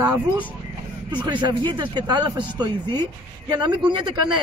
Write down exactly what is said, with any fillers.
τους χρυσαυγίτες και τα άλλα φασιστοειδή για να μην κουνιέται κανένα.